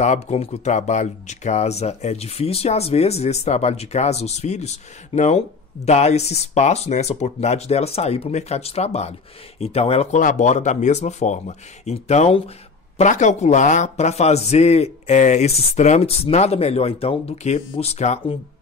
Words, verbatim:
sabe como que o trabalho de casa é difícil e às vezes esse trabalho de casa, os filhos, não dá esse espaço, né, essa oportunidade dela sair para o mercado de trabalho. Então ela colabora da mesma forma. Então, para calcular, para fazer é, esses trâmites, nada melhor então do que buscar um